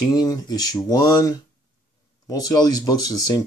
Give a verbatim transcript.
issue one. Mostly all these books are the same